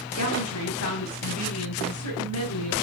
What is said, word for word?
Gallantry found its convenience in certain medley of